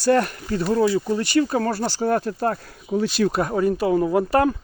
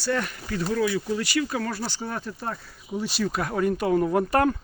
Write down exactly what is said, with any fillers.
Це під горою Количівка, можна сказати так. Количівка орієнтовно вон там.